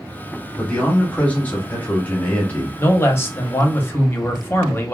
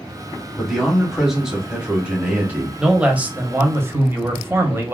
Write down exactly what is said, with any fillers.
But the omnipresence of heterogeneity, no less than one with whom you were formerly